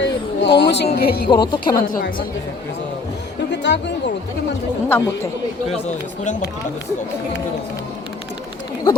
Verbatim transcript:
너무 신기해. 이걸 어떻게 만드셨지? 그래서 이렇게 작은 걸 어떻게 만드셨지? 난 못해. 그래서 소량밖에 만들 수가 없어. 힘들어서. 이거